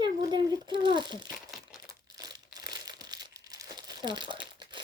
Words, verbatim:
Будемо відкривати. Так.